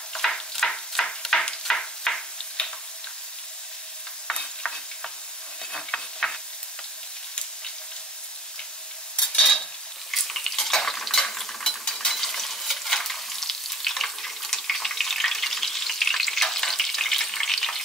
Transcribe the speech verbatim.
(no speech)